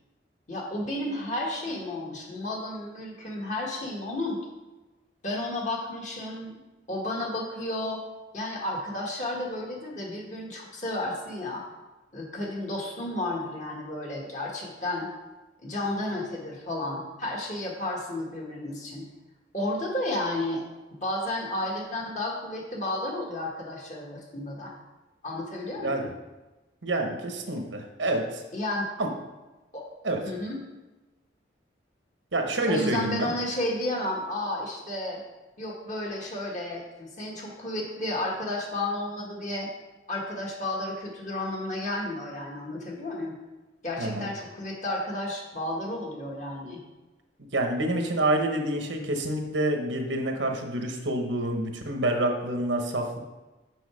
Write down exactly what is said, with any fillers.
Ya o benim her şeyim olmuş. Malım, mülküm, her şeyim onun. Ben ona bakmışım, o bana bakıyor. Yani arkadaşlar da böyledir de birbirini çok seversin ya. E, Kadim dostum vardır yani böyle gerçekten candan ötedir falan. Her şeyi yaparsınız birbiriniz için. Orada da yani bazen aileden daha kuvvetli bağlar oluyor arkadaşlar arasında da. Anlatabiliyor muyum? Yani yani kesinlikle. Evet. Yani Ama o- hı evet. hı. Ya O şöyle yüzden söyleyeyim ben ona ben. şey diyemem. Aa işte yok böyle şöyle. Senin çok kuvvetli arkadaş bağın olmadı diye arkadaş bağları kötüdür anlamına gelmiyor yani. Anlatabiliyor muyum? Hı Gerçekten hı. çok kuvvetli arkadaş bağları oluyor yani. Yani benim için aile dediğin şey kesinlikle birbirine karşı dürüst olduğu, bütün berraklığına, saf